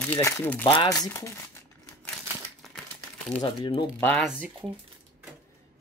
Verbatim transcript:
Abrir aqui no básico. Vamos abrir no básico.